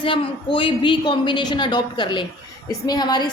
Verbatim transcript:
हम कोई भी कॉम्बिनेशन अडॉप्ट कर लें, इसमें हमारी